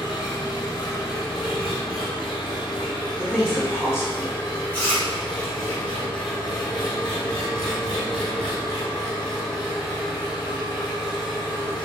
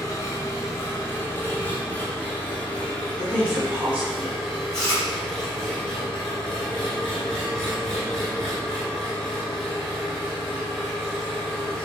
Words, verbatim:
It makes it possible.